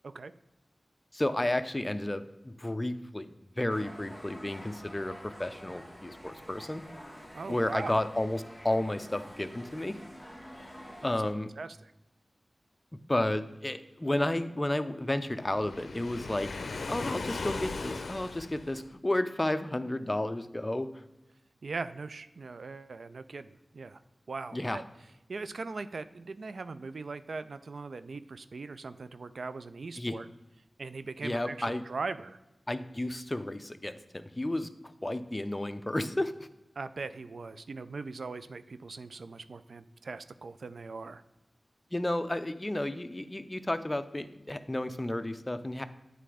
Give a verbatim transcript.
Okay. So, I actually ended up briefly, very briefly being considered a professional esports person, Oh, where I got wow. almost all my stuff given to me. That's Um fantastic. but it when I when I w ventured out of it, it was like, "Oh, I'll just go get this. Oh, I'll just get this. Where'd five hundred dollars go?" Yeah, no sh no, eh, no kidding. Yeah. Wow, Yeah. that yeah, it's kinda like that didn't they have a movie like that not too long ago, that Need for Speed or something to where guy was an esport Ye and he became an Yep, actual I driver? I used to race against him. He was quite the annoying person. I bet he was. You know, movies always make people seem so much more fantastical than they are. You know, uh, you know, you you you you talked about me ha knowing some nerdy stuff and ha